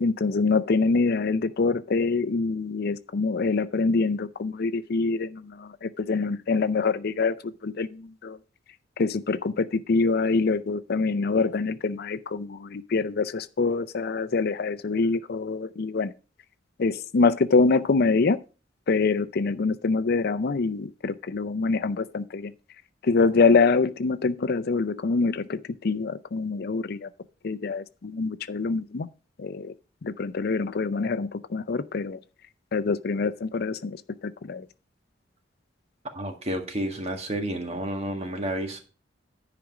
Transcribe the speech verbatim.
entonces no tiene ni idea del deporte y es como él aprendiendo cómo dirigir en, una, eh, pues en, un- en la mejor liga de fútbol del mundo, que es súper competitiva y luego también abordan el tema de cómo él pierde a su esposa, se aleja de su hijo y bueno, es más que todo una comedia, pero tiene algunos temas de drama y creo que lo manejan bastante bien. Quizás ya la última temporada se vuelve como muy repetitiva, como muy aburrida, porque ya es como mucho de lo mismo. Eh, de pronto lo hubieran podido manejar un poco mejor, pero las dos primeras temporadas son espectaculares. Ah, ok, ok, es una serie, no, no, no, no me la he visto.